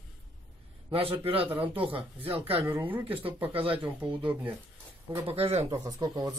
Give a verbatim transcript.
Наш оператор Антоха взял камеру в руки, чтобы показать вам поудобнее. Ну-ка покажи, Антоха, сколько вот